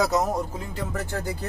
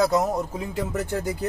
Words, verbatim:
और cooling temperature देखिए